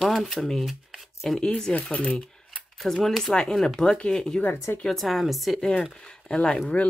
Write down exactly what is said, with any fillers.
fun for me and easier for me. Because when it's like in a bucket, you got to take your time and sit there and like really